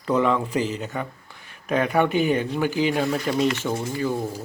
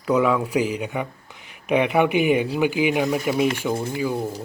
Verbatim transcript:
ตัวรองสี่นะครับแต่เท่าที่เห็นเมื่อกี้นะมันจะมีศูนย์อยู่